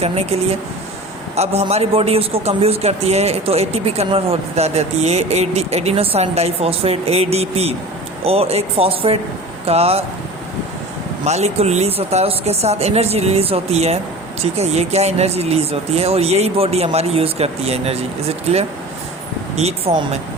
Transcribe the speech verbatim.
करने के लिए। अब हमारी बॉडी उसको कंफ्यूज करती है तो एटीपी कन्वर्ट हो जाती है adenosine diphosphate A D P, और एक फॉस्फेट का मालिक्यूल रिलीज होता है, उसके साथ एनर्जी रिलीज होती है। ठीक है, ये क्या एनर्जी रिलीज होती है और यही बॉडी हमारी यूज़ करती है energy. Is it clear? Heat form में।